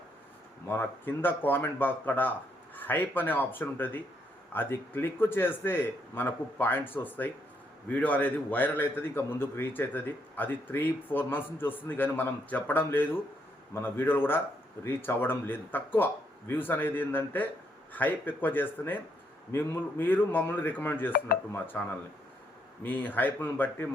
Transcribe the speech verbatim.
మన కింద comment box కాడ హైప్ అనే ఆప్షన్ ఉంటుంది, అది క్లిక్ చేస్తే మనకు పాయింట్స్ వస్తాయి, వీడియో అనేది వైరల్ అవుతుంది, ఇంకా ముందుకు రీచ్ అవుతుంది. అది త్రీ ఫోర్ మంత్స్ నుంచి వస్తుంది కానీ మనం చెప్పడం లేదు, మన వీడియోలు కూడా రీచ్ అవ్వడం లేదు. తక్కువ వ్యూస్ అనేది ఏంటంటే హైప్ ఎక్కువ చేస్తేనే మిమ్మల్ని మీరు మమ్మల్ని రికమెండ్ చేస్తున్నట్టు మా ఛానల్ని. మీ హైప్ని బట్టి